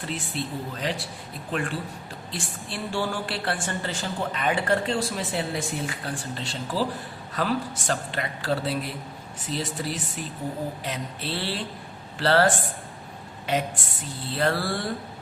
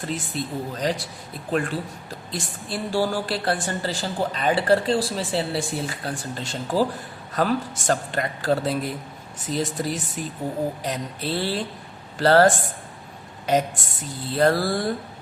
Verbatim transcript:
Three C O O H equal to, तो इस इन दोनों के कंसंट्रेशन को ऐड करके उसमें से एन ए सी एल के कंसंट्रेशन को हम सब्ट्रैक्ट कर देंगे। C H three C O O N A plus H C L